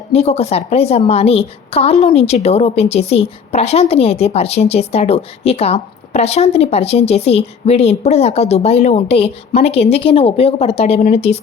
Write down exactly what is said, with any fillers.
నీకు ఒక సర్ప్రైజ్ అమ్మా అని కార్లో నుంచి డోర్ ఓపెన్ చేసి ప్రశాంత్ని అయితే పరిచయం చేస్తాడు. ఇక ప్రశాంత్ని పరిచయం చేసి వీడు ఇప్పుడు దాకా దుబాయ్లో ఉంటే మనకి ఎందుకైనా ఉపయోగపడతాడేమోనని తీసుకు